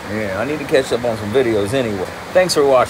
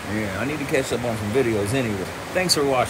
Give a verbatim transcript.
Yeah, I need to catch up on some videos anyway. Thanks for watching.